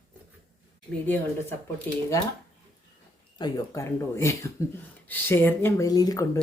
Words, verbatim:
Video കണ്ട് support ചെയ്യുക. അയ്യോ കറണ്ട് പോയി. ഷെയർ ഞാൻ വെളിയിൽ കൊണ്ടുപോയി